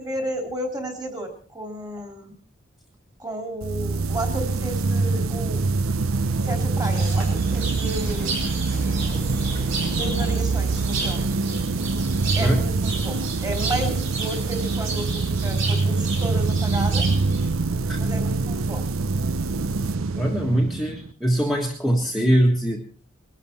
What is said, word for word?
ver o eutanasiador com, com o, o ator que fez o Sérgio Praia, o ator que fez de variações no filme. É muito, muito bom. É meio escuro, de vez em quando eu fico com as luzes todas apagadas, mas é muito, muito bom. Olha, muito giro. Eu sou mais de concertos e